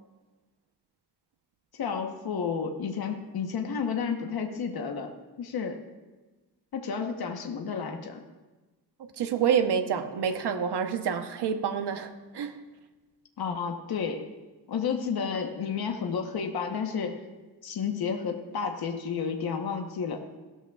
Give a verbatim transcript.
教父以前以前看过，但是不太记得了。就是它主要是讲什么的来着？其实我也没讲没看过，好像是讲黑帮的。啊，对，我就记得里面很多黑帮，但是情节和大结局有一点忘记了。